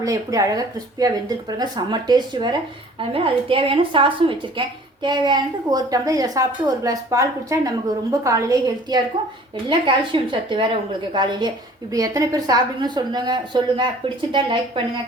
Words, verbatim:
இல்லை எப்படி அழகாக கிறிஸ்பியாக வெந்திருக்கு பாருங்கள், செம்ம டேஸ்ட்டு வேறு. அதுமாதிரி அது தேவையான சாஸும் வச்சுருக்கேன். தேவையானதுக்கு ஒரு டம்ளர் இதை சாப்பிட்டு ஒரு கிளாஸ் பால் குடித்தா நமக்கு ரொம்ப காலையிலே ஹெல்த்தியாக இருக்கும். எல்லாம் கால்சியம் சத்து வேறு உங்களுக்கு காலையிலே. இப்படி எத்தனை பேர் சாப்பிடுங்கன்னு சொல்லுங்க சொல்லுங்கள். பிடிச்சிருந்தா லைக் பண்ணுங்கள்.